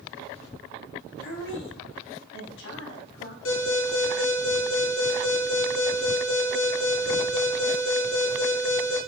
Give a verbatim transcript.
Hurry! The child clock.